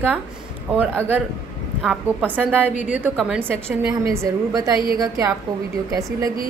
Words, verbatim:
का। और अगर आपको पसंद आए वीडियो तो कमेंट सेक्शन में हमें ज़रूर बताइएगा कि आपको वीडियो कैसी लगी।